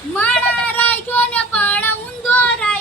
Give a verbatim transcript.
માણા રાખ્યો ને પણ ઊંધો રાખ્યો.